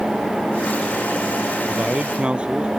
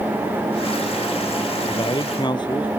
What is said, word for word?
Baik, langsung